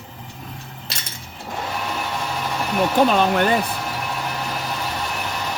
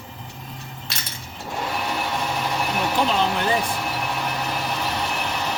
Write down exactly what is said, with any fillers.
Come on along with this.